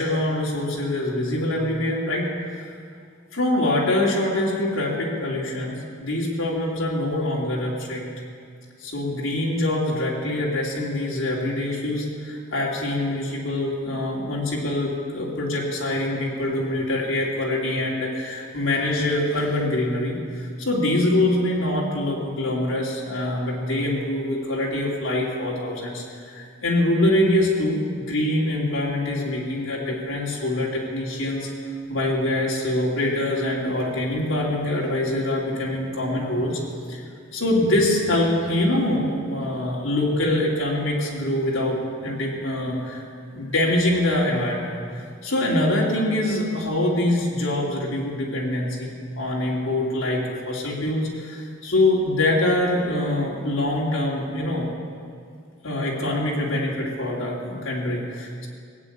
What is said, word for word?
economic sources is visible everywhere, right? From water shortage to traffic pollution, these problems are no longer abstract. So green jobs directly addressing these everyday issues. I have seen municipal uh, municipal uh, projects hiring people to monitor air quality and manage uh, urban greenery. So these rules may not look glamorous, uh, but they improve the quality of life for thousands. In rural areas too, green employment is making a difference. Solar technicians, biogas operators, and organic farming advisors are becoming common roles. So this help you know uh, local economics grow without uh, damaging the environment. So another thing is how these jobs reduce dependency on import like fossil fuels. So that are uh, long term, you know, uh, economic benefit for the country.